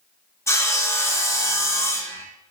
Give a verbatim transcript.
(no speech)